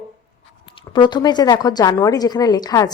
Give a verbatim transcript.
প্রথমে যে দেখো জানুয়ারি যেখানে লেখা আছে